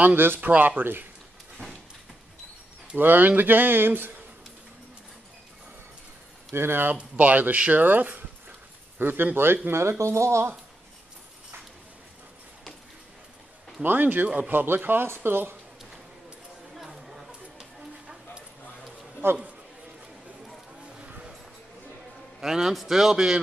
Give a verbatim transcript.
on this property. Learn the games, you know, by the sheriff who can break medical law. Mind you, a public hospital. Oh. And I'm still being